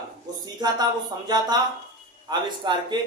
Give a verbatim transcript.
वो सीखा था, वो समझा था आविष्कार के